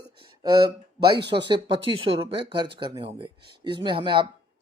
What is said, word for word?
बाईस सौ से पच्चीस सौ रुपये खर्च करने होंगे। इसमें हमें आप